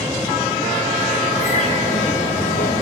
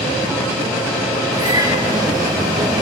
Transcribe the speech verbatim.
(no speech)